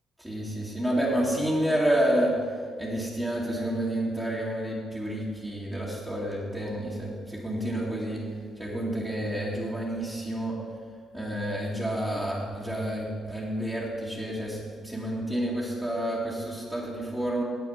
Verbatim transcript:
Sì, sì, sì. No, beh, ma Sinner è destinato secondo me a diventare uno dei più ricchi della storia del tennis, eh, se continua così. Cioè, conta che è giovanissimo, eh, è già, già al vertice, cioè, se se mantiene questa- questo stato di forma